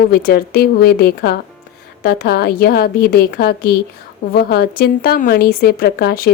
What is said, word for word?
विचरते हुए देखा तथा यह भी देखा कि वह चिंतामणि से प्रकाशित